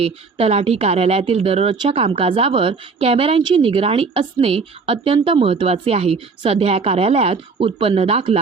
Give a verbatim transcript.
तलाठी कार्यालयातील दररोजच्या कामकाजावर कॅमेऱ्यांची निगराणी असणे अत्यंत महत्त्वाचे आहे। सध्या कार्यालयात उत्पन्न दाखला,